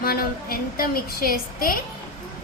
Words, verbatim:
మనం ఎంత మిక్స్ చేస్తే